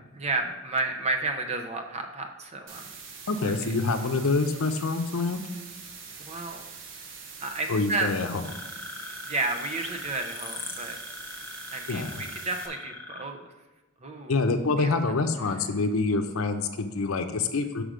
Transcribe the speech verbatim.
Yeah, my my family does a lot of hot pots, so, um, Okay, so you have one of those restaurants around? well, I I Or do you that carry at it at home. home? Yeah, we usually do it at home, but, I mean, we Yeah. could definitely do both. Yeah, Ooh, they well, they have a restaurant, so maybe your friends could do, like, escape room